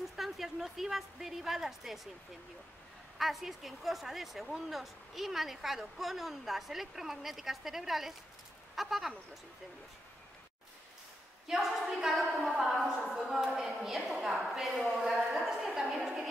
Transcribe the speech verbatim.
sustancias nocivas derivadas de ese incendio. Así es que en cosa de segundos y manejado con ondas electromagnéticas cerebrales, apagamos los incendios. Ya os he explicado cómo apagamos el fuego en mi época, pero la verdad es que también os quería